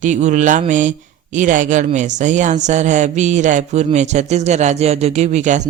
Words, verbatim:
T Urla में, ई रायगढ़ में। सही आंसर है बी रायपुर में। छत्तीसगढ़ राज्य औद्योगिक विकास